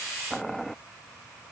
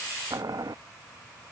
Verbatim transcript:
(no speech)